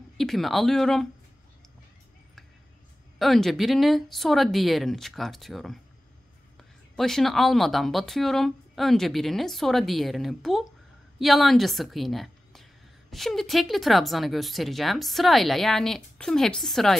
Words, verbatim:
ipimi alıyorum. Önce birini, sonra diğerini çıkartıyorum. Başını almadan batıyorum. Önce birini, sonra diğerini. Bu yalancı sık iğne. Şimdi tekli trabzanı göstereceğim. Sırayla, yani tüm hepsi sırayla